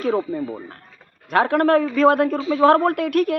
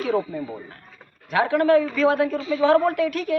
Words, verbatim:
के रूप में बोलना है। झारखंड में विवादन के रूप में जोहार बोलते हैं, ठीक है।